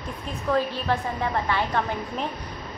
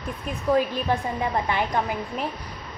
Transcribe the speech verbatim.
किस किस को इडली पसंद है बताएं कमेंट में।